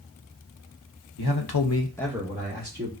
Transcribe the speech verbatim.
You haven't told me ever what I asked you